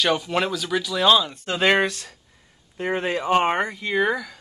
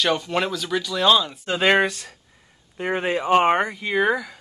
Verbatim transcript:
shelf when it was originally on. So there's, there they are here.